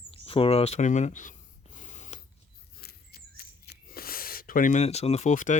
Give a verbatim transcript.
Four hours, twenty minutes. twenty minutes on the fourth day.